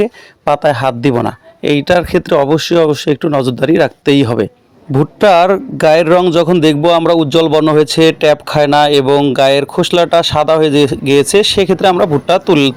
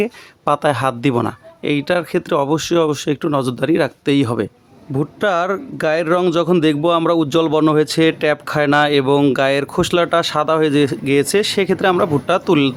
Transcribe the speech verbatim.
পাতায় হাত দিব না। এইটার ক্ষেত্রে অবশ্যই অবশ্যই একটু নজরদারি রাখতেই হবে। ভুট্টার গায়ের রং যখন দেখব আমরা উজ্জ্বল বর্ণ হয়েছে, ট্যাপ খায় না এবং গায়ের খোসলাটা সাদা হয়ে গিয়েছে, সেক্ষেত্রে আমরা ভুট্টা তুল